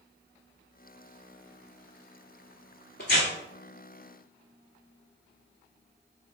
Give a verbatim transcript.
(no speech)